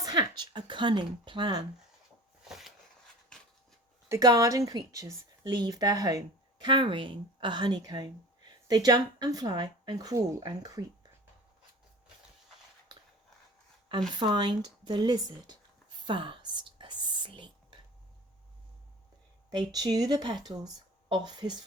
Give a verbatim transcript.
hatch a cunning plan. The garden creatures leave their home, carrying a honeycomb. They jump and fly and crawl and creep, and find the lizard fast asleep. They chew the petals off his